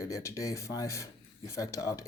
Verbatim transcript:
earlier today, five, you factor out